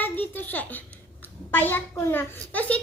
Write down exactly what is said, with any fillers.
Dito siya. Payat ko na. Kasi